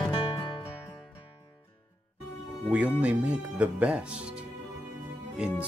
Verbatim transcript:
We only make the best in